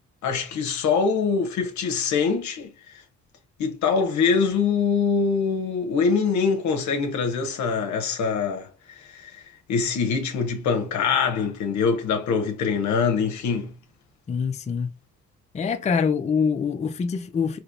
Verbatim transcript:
Acho que só o fifty Cent e talvez o, o Eminem conseguem trazer essa, essa, esse ritmo de pancada, entendeu? Que dá pra ouvir treinando, enfim. Sim, sim. É, cara, o, o, o, fifty, o,